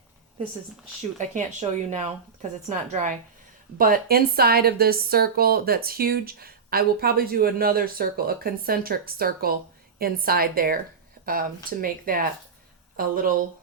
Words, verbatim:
this is, shoot, I can't show you now because it's not dry. But inside of this circle that's huge, I will probably do another circle, a concentric circle inside there um, to make that a little